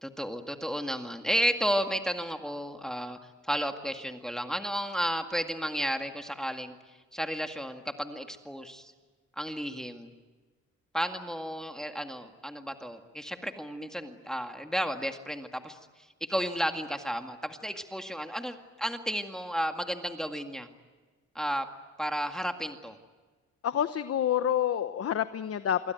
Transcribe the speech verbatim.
Totoo, totoo naman. Eh, ito may tanong ako, ah, follow-up question ko lang. Ano ang, ah, puwedeng mangyari kung sakaling sa relasyon kapag na-expose ang lihim? Paano mo, eh, ano ano ba 'to, eh, siyempre kung minsan, ah, halimbawa best friend mo tapos ikaw yung laging kasama tapos na-expose yung ano, ano anong tingin mong, ah, magandang gawin niya, ah, para harapin 'to? Ako siguro harapin niya dapat